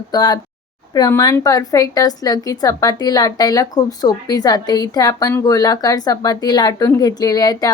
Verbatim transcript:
प्रमाण परफेक्ट असलं की चपाती लाटायला खूप सोपी जाते. इथे आपण गोलाकार चपाती लाटून घेतलेली आहे. त्या